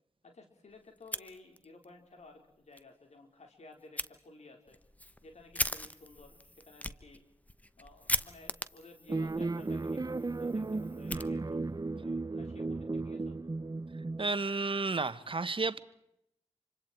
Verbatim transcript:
আচ্ছা, সিলেটে তো এই জিরো পয়েন্ট ছাড়াও আরো কিছু জায়গা আছে, যেমন খাসিয়াদের একটা পল্লী আছে যেটা নাকি খুবই সুন্দর, সেখানে নাকি মানে ওদের না, খাসিয়া